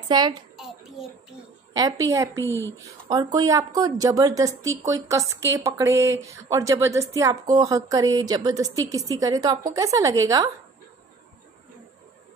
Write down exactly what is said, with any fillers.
Sad happy happy. और कोई आपको ज़बरदस्ती कोई कस के पकड़े और ज़बरदस्ती आपको हक करे, ज़बरदस्ती किसी करे तो आपको कैसा लगेगा?